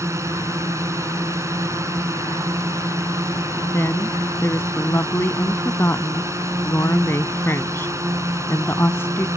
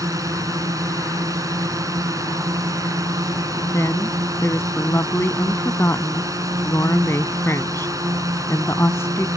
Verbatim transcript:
Then there is the lovely, unforgotten Nora Mae French and the austere